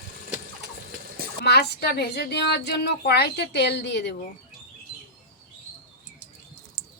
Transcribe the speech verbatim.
মাছটা ভেজে দেওয়ার জন্য কড়াইতে তেল দিয়ে দেব।